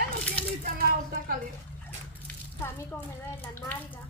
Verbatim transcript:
No tiene instalado, sácale. Sammy come duele la nalga.